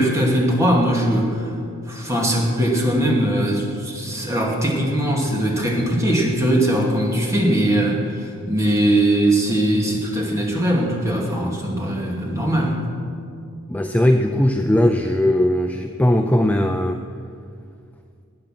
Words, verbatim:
Tout à fait droit, moi je... Enfin, se couper avec soi-même, euh, alors techniquement ça doit être très compliqué, je suis curieux de savoir comment tu fais, mais, euh, mais c'est tout à fait naturel en tout cas, enfin ça me paraît normal. Bah, c'est vrai que du coup, je, là, je n'ai pas encore ma...